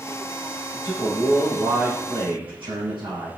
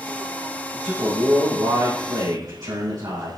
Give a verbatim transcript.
It took a worldwide plague to turn the tide.